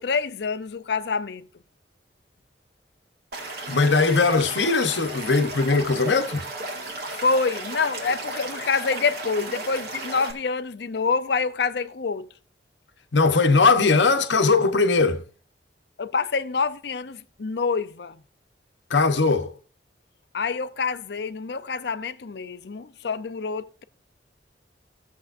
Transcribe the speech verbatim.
três anos o casamento. Mas daí vieram os filhos? Veio do primeiro casamento? Foi. Não, é porque eu me casei depois. Depois de nove anos de novo, aí eu casei com o outro. Não, foi nove anos, casou com o primeiro? Eu passei nove anos noiva. Casou? Aí eu casei, no meu casamento mesmo, só durou